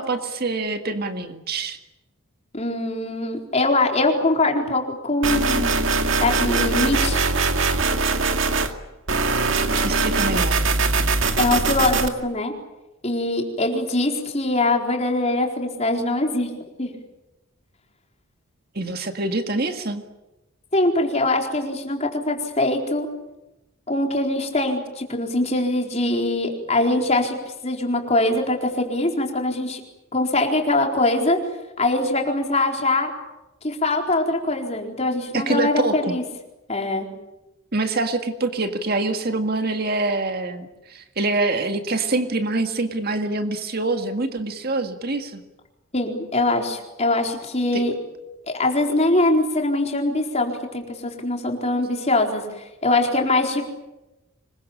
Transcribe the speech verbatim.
Pode ser permanente. Hum, eu, a- eu concordo um pouco com Davi Nietzsche. Explica melhor. É um filósofo, né? E ele diz que a verdadeira felicidade não existe. E você acredita nisso? Sim, porque eu acho que a gente nunca tá satisfeito com o que a gente tem. Tipo, no sentido de a gente acha que precisa de uma coisa pra estar feliz, mas quando a gente consegue aquela coisa, aí a gente vai começar a achar que falta outra coisa. Então a gente nunca Aquilo é vai estar pouco. feliz. É. Mas você acha que por quê? Porque aí o ser humano ele é, ele é, ele quer sempre mais, sempre mais, ele é ambicioso, é muito ambicioso, por isso? Sim, eu acho. Eu acho Tem- que eh, às vezes nem é necessariamente ambição, porque tem pessoas que não são tão ambiciosas. Eu acho que é mais tipo